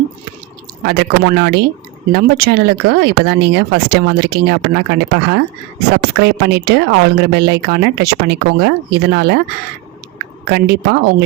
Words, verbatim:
அதற்கு முன்னாடி நம்ம சேனலுக்கு இப்போ தான் நீங்கள் ஃபஸ்ட் டைம் வந்திருக்கீங்க அப்படின்னா கண்டிப்பாக சப்ஸ்கிரைப் பண்ணிவிட்டு ஆளுங்கிற பெல் ஐக்கானை டச் பண்ணிக்கோங்க. இதனால் கண்டிப்பாக உங்களுக்கு